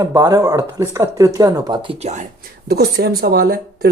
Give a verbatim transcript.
बारह और अड़तालीस का तृतीयानुपाती क्या है? देखो सेम सवाल है।